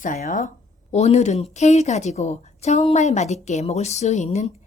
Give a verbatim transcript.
오늘은 케일 가지고 정말 맛있게 먹을 수 있는